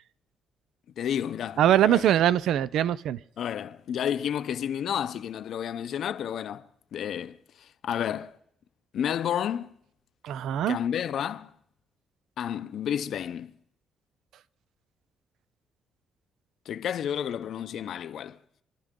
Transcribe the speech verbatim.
Te digo, A mirá. ver, dame opciones, dame opciones, tirame opciones. A ver, ya dijimos que Sydney no, así que no te lo voy a mencionar, pero bueno. eh, a ver, Melbourne, Ajá. Canberra and Brisbane. Estoy casi seguro que lo pronuncié mal igual.